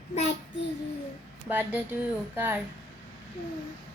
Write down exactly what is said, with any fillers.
Birthday to you. Car?